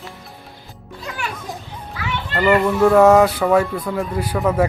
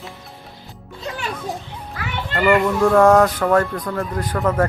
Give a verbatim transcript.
Hello বন্ধুরা, সবাই পেছনের দৃশ্যটা দেখ।